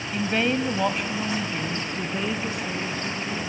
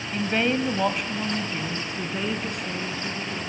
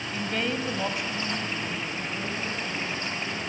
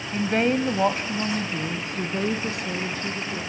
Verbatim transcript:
In vain the watchful one rebukes, the villager saves his goods.